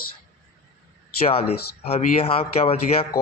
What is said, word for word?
चालीस। अब यहाँ क्या बच गया